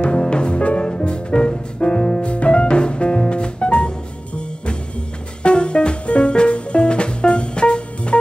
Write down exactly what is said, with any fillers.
(no speech)